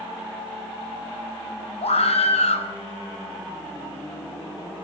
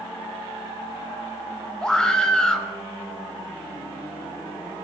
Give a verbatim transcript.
(no speech)